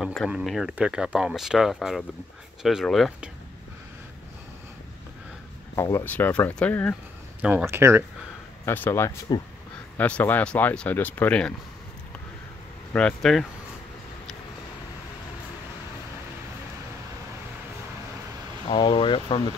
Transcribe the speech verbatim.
I'm coming here to pick up all my stuff out of the scissor lift. All that stuff right there. Don't want to carry it. That's the last. Ooh, that's the last lights I just put in. Right there. All the way up from the top.